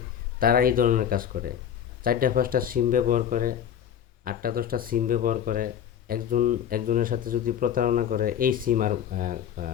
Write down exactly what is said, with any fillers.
তারা এই ধরনের কাজ করে, চারটা পাঁচটা সিম ব্যবহার করে, আটটা দশটা সিম ব্যবহার করে, একজন একজনের সাথে যদি প্রতারণা করে এই সিম আর